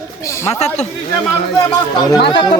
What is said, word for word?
মাছ তো মাছ